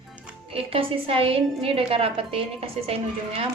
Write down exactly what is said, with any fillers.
Kasih sisain, ini udah kita rapetin, ini kasih sisain ujungnya